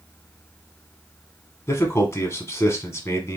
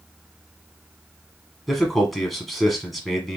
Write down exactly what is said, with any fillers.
Difficulty of subsistence made the